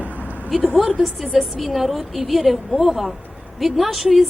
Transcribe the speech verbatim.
Від гордості за свій народ і віри в Бога, від нашої